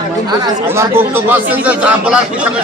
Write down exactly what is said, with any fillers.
আমার বক্তব্য আছে যে যা বলার